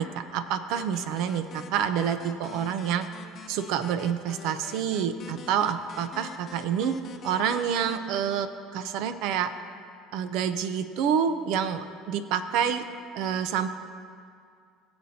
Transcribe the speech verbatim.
Kak, apakah misalnya nih Kakak adalah tipe orang yang suka berinvestasi atau apakah Kakak ini orang yang, eee, kasarnya kayak, eee, gaji itu yang dipakai, eee, sam